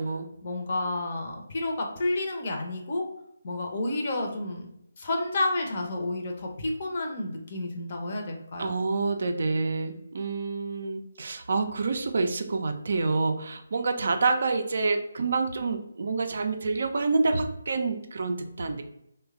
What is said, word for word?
뭔가 피로가 풀리는 게 아니고 뭔가 오히려 좀 선잠을 자서 오히려 더 피곤한 느낌이 든다고 해야 될까요? 어 네네. 음. 아 그럴 수가 있을 것 같아요. 뭔가 자다가 이제 금방 좀 뭔가 잠이 들려고 하는데 확 깬 그런 듯한 느